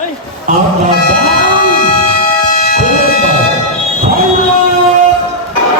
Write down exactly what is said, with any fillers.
Up, down, down.